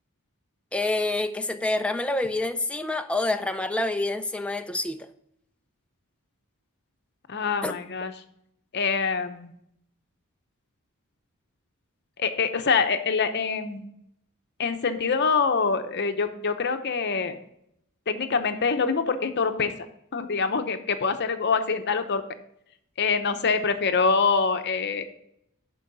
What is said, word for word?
Eh, que se te derrame la bebida encima o derramar la bebida encima de tu cita. Oh my gosh. Eh, eh, eh, o sea, eh, el- eh, en sentido, eh, yo, yo creo que técnicamente es lo mismo porque es torpeza. Digamos que, que puede ser o accidental o torpe. Eh, no sé, prefiero. eh,